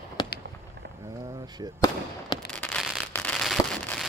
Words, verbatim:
Oh, shit.